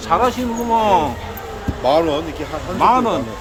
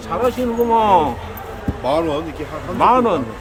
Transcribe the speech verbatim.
잘하시는구먼. 만 원 이렇게 한 한 만 원.